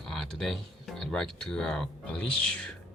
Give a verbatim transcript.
Uh, today I'd like to uh, polish